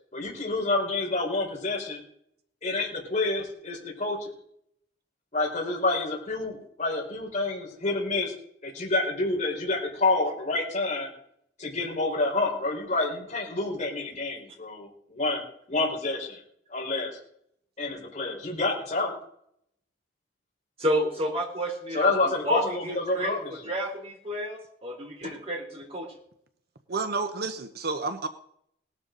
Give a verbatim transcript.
When you keep losing all the games by one possession, it ain't the players, it's the coaches. Like, cause it's like it's a few, like a few things hit or miss that you got to do, that you got to call at the right time to get them over that hump, bro. You like you can't lose that many games, bro. One one possession, unless and it's the players. You got the talent. So, so my question is: so that's why I said the coaching gonna get credit for drafting these players, or do we give the credit to the coaching? Well, no. Listen. So I'm. I'm